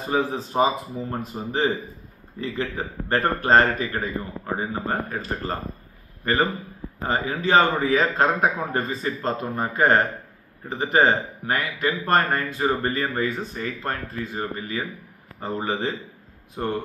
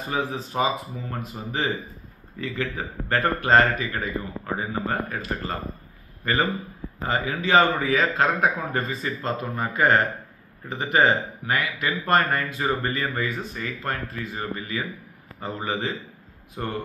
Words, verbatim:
as well as the stocks movements வந்து we get the better clarity கிடைக்கும் அப்படின்னு நம்ம எடுத்துக்கலாம். மேலும் இந்தியாவுடைய கரண்ட் அக்கவுண்ட் டெபிசிட் பார்த்தோம்னாக்க கிட்டத்தட்ட ten point nine zero billion vices eight point three zero billion உள்ளது. ஸோ